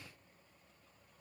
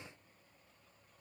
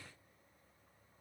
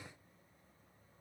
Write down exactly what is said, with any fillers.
(no speech)